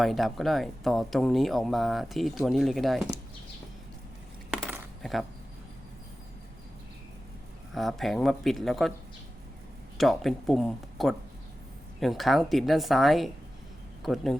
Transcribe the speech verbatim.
ปล่อยดับก็ได้ต่อตรงนี้ออกมาที่ตัวนี้เลยก็ได้นะครับหาแผงมาปิดแล้วก็เจาะเป็นปุ่มกดหนึ่งครั้งติดด้านซ้ายกดหนึ่ง